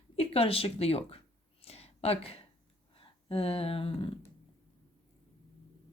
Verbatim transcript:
Bir karışıklığı yok. Bak. Ee,